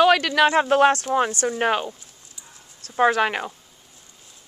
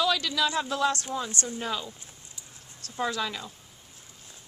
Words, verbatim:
Oh, I did not have the last one, so no. So far as I know.